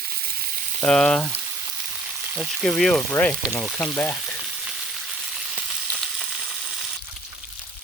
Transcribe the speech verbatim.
Uh, let's give you a break and we'll come back.